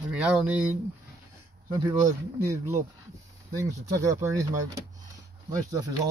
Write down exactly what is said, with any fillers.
I mean, I don't need, some people have need little things to tuck it up underneath. My, my stuff is all